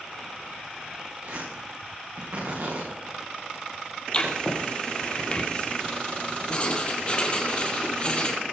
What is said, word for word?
(no speech)